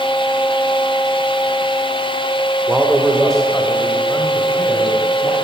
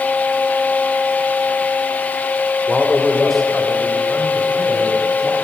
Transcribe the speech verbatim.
While there was us